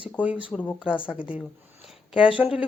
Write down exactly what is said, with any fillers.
ਤੁਸੀਂ ਕੋਈ ਵੀ suit book ਕਰਾ ਸਕਦੇ ਹੋ। Cash on delivery